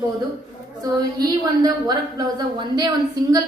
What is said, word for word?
ಬಹುದು. ಸೊ ಈ ಒಂದು ವರ್ಕ್ ಬ್ಲೌಸ್ ಒಂದೇ ಒಂದು ಸಿಂಗಲ್